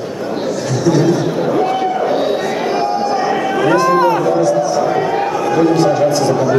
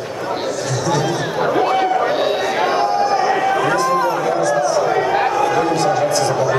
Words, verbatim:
Если мы будем сажаться за победу.